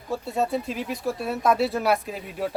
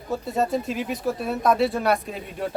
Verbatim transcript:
করতে চাচ্ছেন, three piece করতে চাচ্ছেন, তাদের জন্য আজকের এই ভিডিওটা।